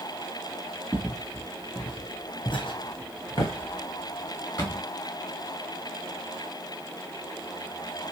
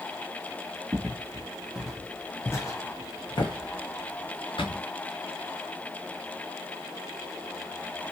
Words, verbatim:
(no speech)